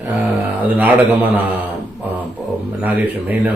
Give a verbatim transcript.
அது நாடகமாக நான் நாகேஷ் மெயினாக